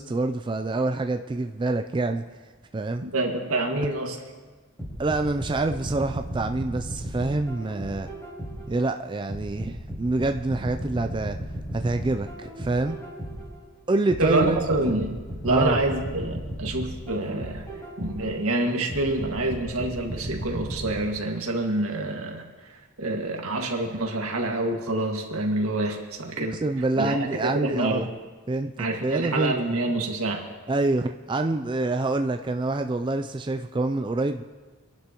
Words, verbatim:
برضه، فده اول حاجه تيجي في بالك يعني. فاهم؟ ده ده بتاع مين اصلا؟ لا انا مش عارف بصراحه بتاع مين، بس فاهم آه، لا يعني بجد من الحاجات اللي هت... هتعجبك. فاهم؟ قول لي طب لو انا طيب. مثلا، لو انا اه. عايز اشوف آه، يعني مش فيلم، انا عايز مسلسل بس يكون قصير، زي مثلا آه، آه، عشرة اتناشر حلقة وخلاص، فاهم؟ اللي هو يخلص على كده. اقسم بالله عندي الحاجات اللي عندي اه اه فهمتك، عارف انت انا الحلقة فهمتك. اللي هي نص ساعة. ايوه عند آه، هقول لك انا واحد والله لسه شايفه كمان من قريب.